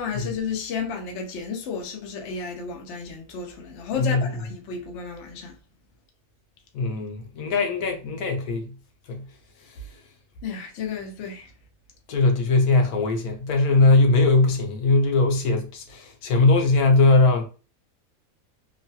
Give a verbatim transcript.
还是就是先把那个检索是不是 A I 的网站先做出来，然后再把它一步一步慢慢完善。嗯，应该应该应该也可以，对。哎呀，这个对。这个的确现在很危险，但是呢又没有又不行，因为这个我写写什么东西现在都要让